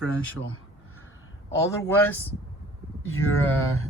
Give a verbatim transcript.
presyo. Otherwise, your uh,